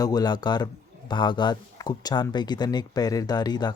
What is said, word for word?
गोलाकार भागात खूप छानपैकी त्यांनी एक पेरेदारी दाख--